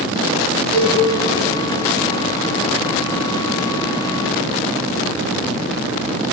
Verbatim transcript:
(no speech)